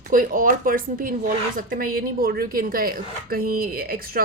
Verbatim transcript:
कोई और पर्सन भी इन्वॉल्व हो सकता है। मैं ये नहीं बोल रही हूँ कि इनका कहीं एक्स्ट्रा